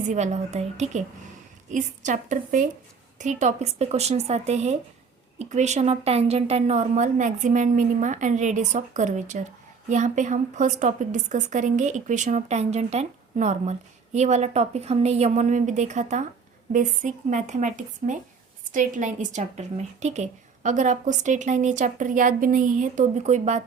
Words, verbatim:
Easy वाला होता है, ठीक है। इस चैप्टर पे थ्री टॉपिक्स पे क्वेश्चंस आते हैं, equation of tangent and normal, maxima and minima and radius of curvature. यहाँ पे हम फर्स्ट टॉपिक डिस्कस करेंगे, equation of tangent and normal. ये वाला टॉपिक हमने यमन में भी देखा था, बेसिक मैथमेटिक्स में स्ट्रेट लाइन इस चैप्टर में, ठीक है। अगर आपको स्ट्रेट लाइन ये चैप्टर याद भी नहीं है तो भी कोई बात